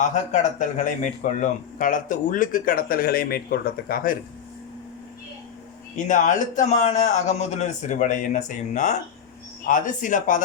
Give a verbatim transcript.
அகக்கடத்தல்களை மேற்கொள்ளும். களத்து உள்ளுக்கு கடத்தல்களை மேற்கொள்றதுக்காக இருக்கு. இந்த அழுத்தமான அகமுதலுறு சிறுபடை என்ன செய்யும்னா அது சில பத